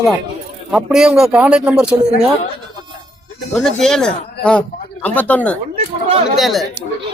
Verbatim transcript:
அப்படியே உங்க contact number சொல்லுங்க. தொண்ணூத்தி ஏழு ஐம்பத்தொன்னு தொண்ணூத்தி ஏழு